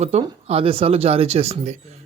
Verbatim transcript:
ప్రభుత్వం ఆదేశాలు జారీ చేసింది.